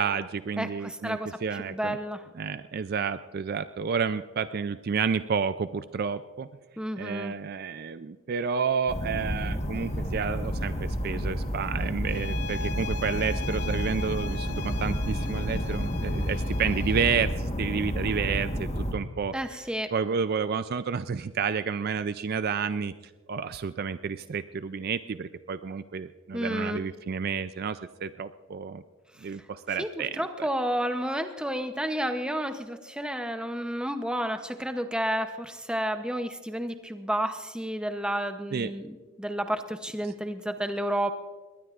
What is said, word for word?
viaggi, Eh, quindi questa è la comunque cosa sia, più ecco bella. eh, esatto, esatto. Ora infatti negli ultimi anni poco purtroppo, Mh-mh. ehm, però, ehm, comunque sia ho sempre speso e spa ehm, beh, perché comunque poi all'estero, sai vivendo ho vissuto ma tantissimo all'estero, ehm, e stipendi diversi, stili di vita diversi, è tutto un po' Eh sì. poi poi dopo quando sono tornato in Italia, che ormai è una decina d'anni, ho assolutamente ristretto i rubinetti, perché poi comunque non non Mh. arrivi a fine mese, no, se sei troppo devi un po' stare Sì, attento, purtroppo ecco. al momento in Italia viviamo una situazione non non buona, cioè credo che forse abbiamo gli stipendi più bassi della Sì. mhmm, della parte occidentalizzata dell'Europa.